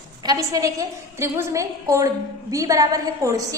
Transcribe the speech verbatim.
अब इसमें देखिए त्रिभुज में कोण B बराबर है कोण C